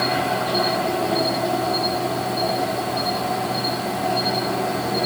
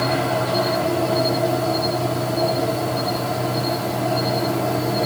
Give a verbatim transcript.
(no speech)